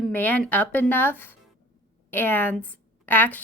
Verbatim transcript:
man up enough and actually